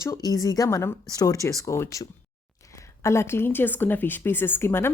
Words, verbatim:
ఈజీగా మనం స్టోర్ చేసుకోవచ్చు. అలా క్లీన్ చేసుకున్న ఫిష్ పీసెస్కి మనం